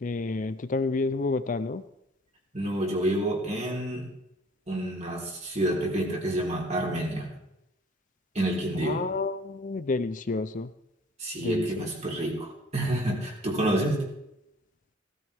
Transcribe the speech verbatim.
Eh, tú también vives en Bogotá, ¿no? No, yo vivo en una ciudad pequeñita que se llama Armenia, en el Quindío. Ah, delicioso, Sí, el clima es delicioso. súper rico. ¿Tú conoces?